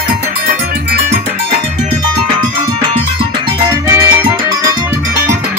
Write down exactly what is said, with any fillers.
(no speech)